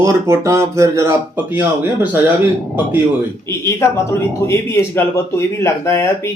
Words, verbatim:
ਉਹ ਰਿਪੋਰਟਾਂ ਫਿਰ ਜਰਾ ਪੱਕੀਆਂ ਹੋ ਗਈਆਂ, ਫਿਰ ਸਜ਼ਾ ਵੀ ਪੱਕੀ ਹੋ ਗਈ। ਇਹ ਤਾਂ ਮਤਲਬ ਇੱਥੋਂ ਇਹ ਵੀ ਇਸ ਗੱਲਬਾਤ ਤੋਂ ਇਹ ਵੀ ਲੱਗਦਾ ਹੈ ਵੀ